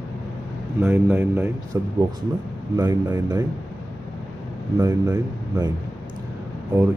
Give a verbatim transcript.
nine nine nine सब box में nine nine nine nine nine nine और